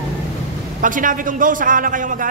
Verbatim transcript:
Pag sinabi kong go, saka lang kayong mag